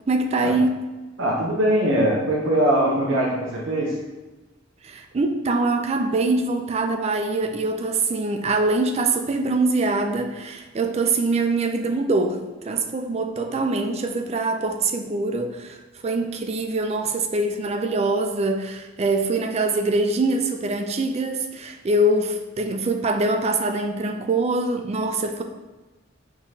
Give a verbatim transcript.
Como é que tá aí? Ah, tudo bem. É, como é que foi a última viagem que você fez? Então, eu acabei de voltar da Bahia e eu tô assim, além de estar super bronzeada, eu tô assim, minha, minha vida mudou, transformou totalmente. Eu fui pra Porto Seguro, foi incrível, nossa, experiência maravilhosa. É, fui naquelas igrejinhas super antigas, eu tenho- fui para dar uma passada em Trancoso, nossa,